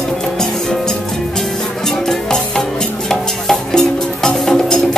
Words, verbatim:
(no speech)